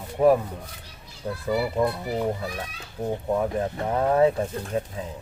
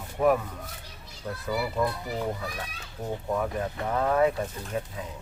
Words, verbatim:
ความประสงค์ของปูหั่นล่ะปูขอแบบใดก็สิเฮ็ดให้